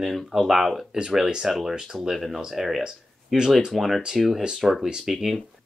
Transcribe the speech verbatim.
and allow Israeli settlers to live in those areas. Usually it's one or two, historically speaking,